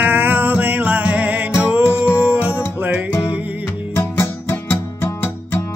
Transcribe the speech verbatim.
South ain't like no other place.